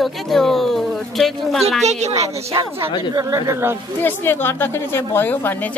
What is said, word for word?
के त्यो ट्रेकिङमा लाग्यो त्यसले गर्दाखेरि चाहिँ भयो भन्ने